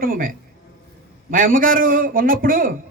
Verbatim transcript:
కుటుంబమే. మా అమ్మగారు ఉన్నప్పుడు